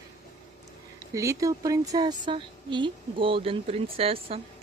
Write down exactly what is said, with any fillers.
Little принцесса и Golden принцесса.